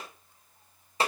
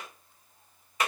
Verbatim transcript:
(no speech)